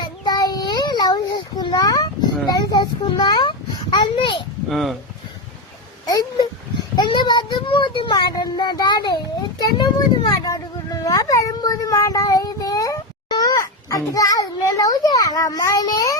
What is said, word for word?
పెద్దయి లవ్ చేసుకున్నా లవ్ చేసుకున్నా అన్ని ఎన్ని పెద్ద మూతి మాట్లాడినా డాడీ చిన్న మూతి మాట్లాడుకుంటున్నా పెద్ద మూతి మాట్లాడేది అది కాదు నేను లవ్ చేయాలి అమ్మాయిని.